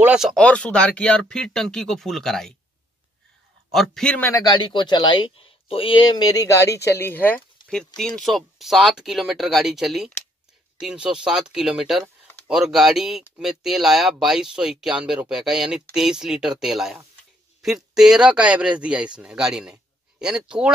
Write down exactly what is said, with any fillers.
थोड़ा सा और सुधार किया और फिर टंकी को फुल कराई और फिर मैंने गाड़ी को चलाई। तो ये मेरी गाड़ी चली है फिर तीन सौ सात किलोमीटर गाड़ी चली, तीन सौ सात किलोमीटर, और गाड़ी में तेल आया बाईस सौ इक्यानवे रुपए का, यानी तेईस लीटर तेल आया। फिर तेरह का एवरेज दिया इसने गाड़ी ने, यानी थोड़ा